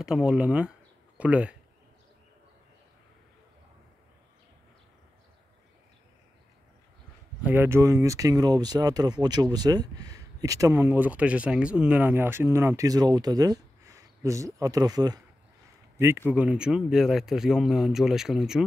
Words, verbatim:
tomonlama qulay. Agar joyingiz kengroq bo'lsa, atrof ochiq bo'lsa, ikki tomonga oziq tashlasangiz undan ham yaxshi, undan ham tezroq o'tadi. Biz atrofi bek bo'lgani uchun, beraktor yonma-yon joylashgani uchun